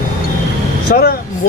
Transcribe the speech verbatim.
sir